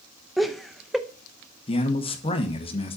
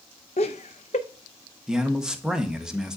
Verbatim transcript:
The animal sprang at his master.